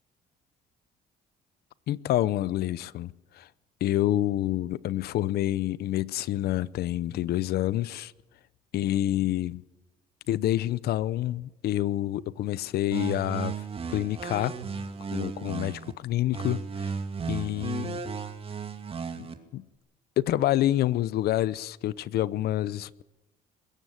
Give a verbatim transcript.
Então, Gleison, eu, eu me formei em medicina tem, tem dois anos e, e desde então eu, eu comecei a clinicar como, como médico clínico e eu trabalhei em alguns lugares que eu tive algumas